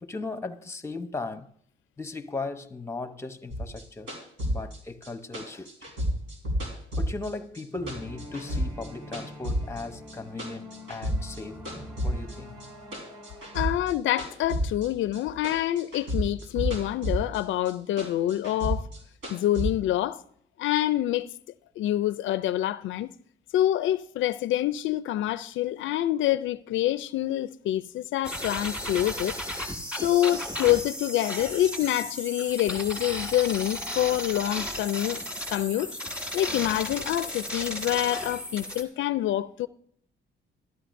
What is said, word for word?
But you know, at the same time, this requires not just infrastructure, but a cultural shift. But you know, like people need to see public transport as convenient and safe. What do you think? Uh, that's uh, true, you know, and it makes me wonder about the role of zoning laws and mixed use uh, developments. So, if residential, commercial, and the recreational spaces are planned closer, so closer together, it naturally reduces the need for long commute, commutes. Like imagine a city where uh, people can walk to